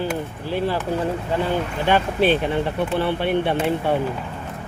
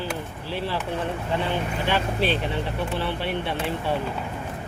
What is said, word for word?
Problema kung kanang kadakop mi, kanang dako po na paninda, ma-impound.